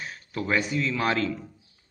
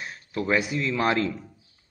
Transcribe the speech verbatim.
तो वैसी बीमारी